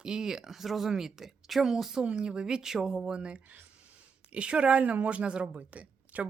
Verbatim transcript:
і зрозуміти, чому сумніви, від чого вони, і що реально можна зробити, щоб